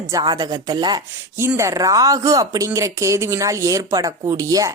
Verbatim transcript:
ஜாதகத்துல இந்த ராகு அப்படிங்கிற கேதுவினால் ஏற்படக்கூடிய